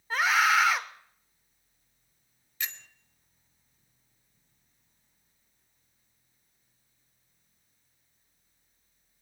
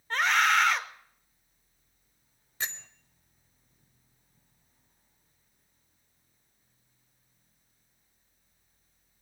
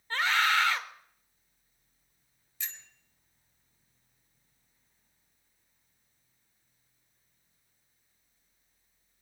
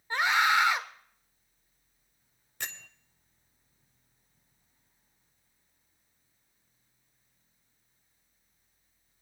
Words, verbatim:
(no speech)